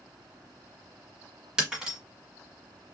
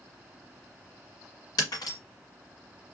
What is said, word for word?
(no speech)